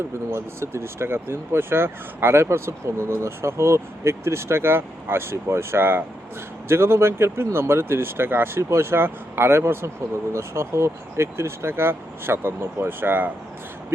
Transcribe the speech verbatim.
বিনিময় দিচ্ছে তিরিশ টাকা তিন পয়সা, আড়াই পার্সেন্ট প্রণোদনা সহ একত্রিশ টাকা আশি পয়সা। যে কোনো ব্যাংকের পিন নাম্বারে তিরিশ টাকা আশি পয়সা, আড়াই পার্সেন্ট প্রণোদনা সহ একত্রিশ টাকা সাতান্ন পয়সা।